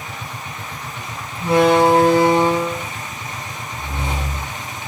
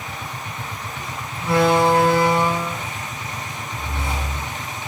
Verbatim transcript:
(no speech)